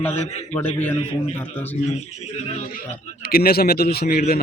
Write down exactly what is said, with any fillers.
ਉਹਨਾਂ ਦੇ ਬੜੇ ਭਈਆ ਨੂੰ ਫੋਨ ਕਰਤਾ ਸੀ। ਕਿੰਨੇ ਸਮੇਂ ਤੋਂ ਤੁਸੀਂ ਸਮੀਰ ਦੇ